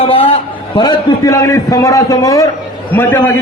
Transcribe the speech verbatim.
परत कुस्ती लागली समोरासमोर मध्यभागी